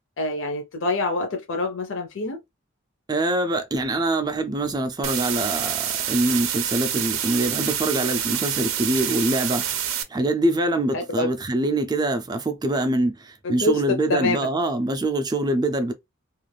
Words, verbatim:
آآ يعني تضيّع وقت الفراغ مثلًا فيها؟ آآ ب يعني أنا باحب مثلًا أتفرّج على المسلسلات الكوميدية، باحب أتفرّج على المسلسل الكبير واللعبة، الحاجات دي فعلًا بت حلو أوي. بتخلّيني كده ف أفُك بقى من من شغل بتفصل البِدَل بقى تمامًا. آه، بشغل شغل البِدَل ب